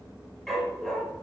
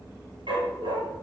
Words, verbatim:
(no speech)